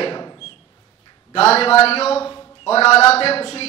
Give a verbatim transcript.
गाने वालियों और आलाते मुसीकी